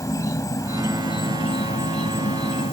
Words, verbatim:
(no speech)